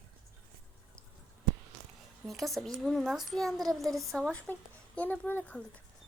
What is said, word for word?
Mikasa biz bunu nasıl uyandırabiliriz? Savaşmak yerine böyle kaldık.